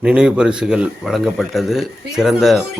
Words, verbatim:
நினைவு பரிசுகள் வழங்கப்பட்டது. சிறந்த